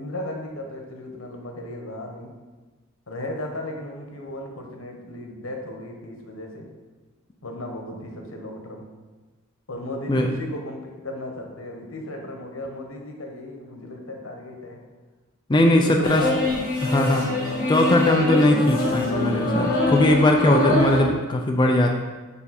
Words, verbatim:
इंदिरा गांधी का तो एक्चुअली उतना लंबा करियर रहा नहीं, रह जाता, लेकिन उनकी वो अनफॉर्चुनेटली डेथ हो गई थी इस वजह से, वरना वो होती सबसे लॉन्ग टर्म। और मोदी जी उसी को कम्पीट करना चाहते हैं, तीसरा टर्म हो गया, और मोदी जी का यही मुझे लगता है टारगेट है। नहीं नहीं सत्रह हाँ हाँ चौथा टर्म तो नहीं खींच पाएंगे मेरे साथ, क्योंकि एक बार क्या होता है मतलब काफ़ी बढ़ जाता